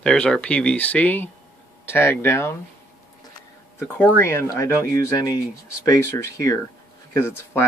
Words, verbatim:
There's our P V C tagged down. The Corian, I don't use any spacers here because it's flat